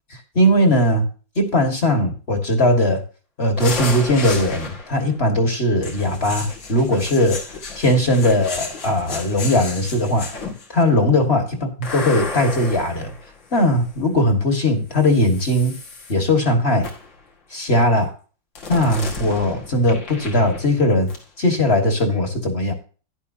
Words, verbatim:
因为呢，一般上我知道的耳朵听不见的人，他一般都是哑巴。如果是天生的啊、呃聋哑人士的话，他聋的话一般都会带着哑的。那如果很不幸，他的眼睛也受伤害，瞎了，那我真的不知道这个人接下来的生活是怎么样。